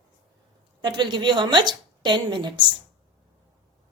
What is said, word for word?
That will give you how much? ten minutes.